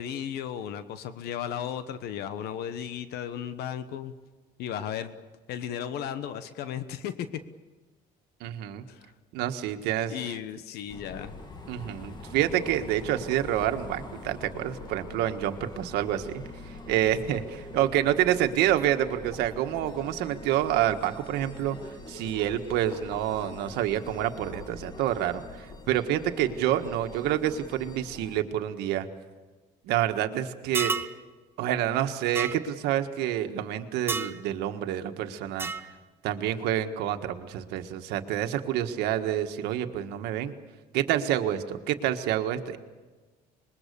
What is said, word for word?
dinerillo, una cosa pues lleva a la otra, te llevas una bodeguita de un banco y vas a ver el dinero volando, básicamente. Ujú. No, sí, tienes. Y sí, ya. Ujú. Fíjate que, de hecho, así de robar un banco y tal, ¿te acuerdas? Por ejemplo, en Jumper pasó algo así. Eh, aunque no tiene sentido, fíjate, porque, o sea, ¿cómo, cómo se metió al banco, por ejemplo, si él, pues, no, no sabía cómo era por dentro? O sea, todo raro. Pero fíjate que yo, no, yo creo que si fuera invisible por un día, la verdad es que, bueno, no sé, es que tú sabes que la mente del, del hombre, de la persona, también juega en contra muchas veces. O sea, te da esa curiosidad de decir, oye, pues no me ven. ¿Qué tal si hago esto? ¿Qué tal si hago esto?